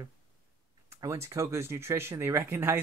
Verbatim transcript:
I went to Coco's Nutrition. They recognized